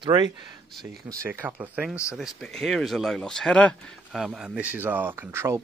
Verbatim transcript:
three. So you can see a couple of things. So this bit here is a low loss header, um, and this is our control